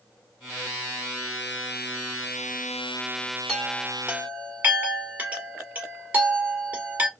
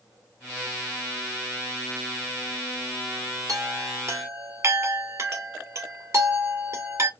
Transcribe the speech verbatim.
(no speech)